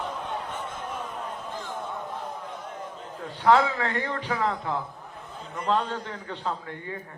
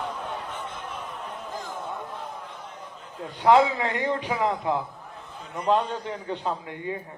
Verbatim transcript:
Sir नहीं उठना था, नमाज़ें तो इनके सामने ये हैं।